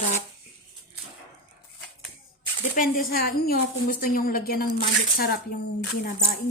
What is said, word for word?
Depende sa inyo kung gusto nyong lagyan ng magic sarap yung ginadaing.